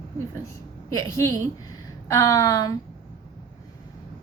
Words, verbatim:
yeah, he, um,